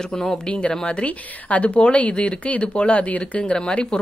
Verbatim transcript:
இருக்கணும் அப்படிங்கிற மாதிரி அது போல இது இருக்கு இது போல அது இருக்குங்கிற மாதிரி